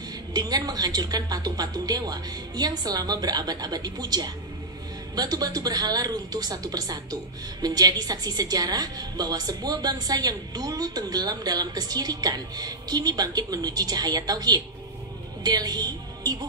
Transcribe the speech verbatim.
dengan menghancurkan patung-patung dewa yang selama berabad-abad dipuja. Batu-batu berhala runtuh satu persatu, menjadi saksi sejarah bahwa sebuah bangsa yang dulu tenggelam dalam kesyirikan kini bangkit menuju cahaya tauhid. Delhi, ibu